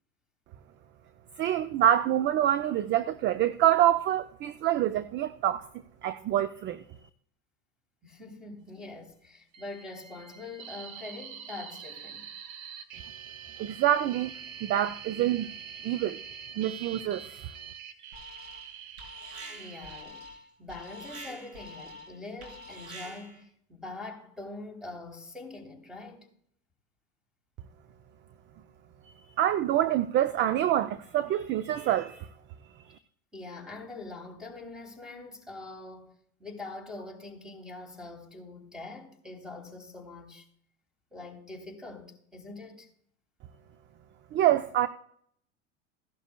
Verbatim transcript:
Same, that moment when you reject a credit card offer feels like rejecting a toxic ex boyfriend. Yes, but responsible uh, credit, that's different. Exactly, that isn't evil, misuses. Yeah, balance is everything. Like live, enjoy, but don't uh, sink in it, right? And don't impress anyone except your future self. Yeah, and the long-term investments uh, without overthinking yourself to death is also so much like difficult, isn't it? Yes, I